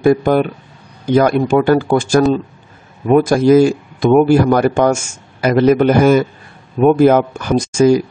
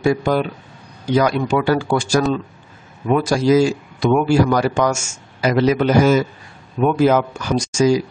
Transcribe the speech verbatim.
paper या important question वो चाहिए तो वो भी हमारे पास अवेलेबल हैं, वो भी आप हमसे